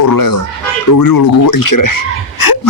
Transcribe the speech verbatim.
urleedo oo weli lagu in kara